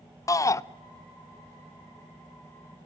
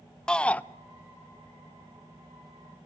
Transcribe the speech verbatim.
Oh!